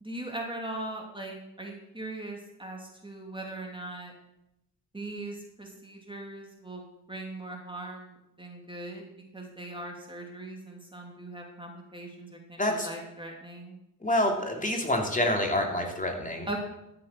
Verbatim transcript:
Do you ever at all like, are you curious as to whether or not these procedures will bring more harm than good because they are surgeries and some do have complications or can be That's life-threatening? well, th these ones generally aren't life-threatening. Ok